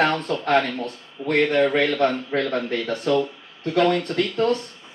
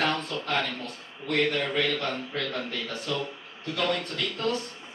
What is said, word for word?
sounds of animals with uh, relevant relevant data. So to go into details,